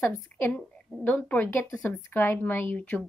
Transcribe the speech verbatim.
subs and don't forget to subscribe my YouTube